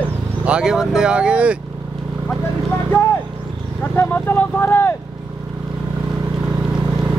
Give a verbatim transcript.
आगे बंदे आगे मत चलो सारे